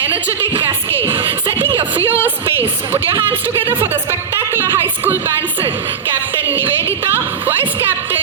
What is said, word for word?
Energetic cascade, setting a fierce pace. Put your hands together for the spectacular high school band set. Captain Nivedita, Vice Captain